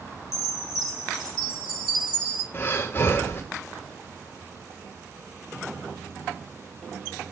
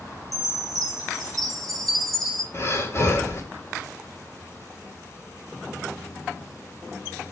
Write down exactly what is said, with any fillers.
(no speech)